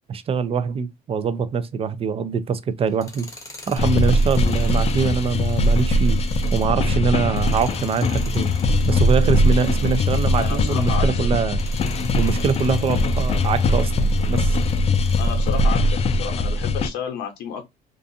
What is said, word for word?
اشتغل لوحدي واظبط نفسي لوحدي واقضي التاسك بتاعي لوحدي، ارحم من ان انا اشتغل مع تيم انا ما ما- ماليش فيه، وما اعرفش ان انا هعك معاه لحد فين. بس وفي الاخر اسمنا اسمنا اشتغلنا مع انا تيم، بصراحه والمشكله عكسك. كلها والمشكله كلها طلعت عك اصلا. بس انا بصراحه عكسك بصراحه، انا بحب اشتغل مع تيم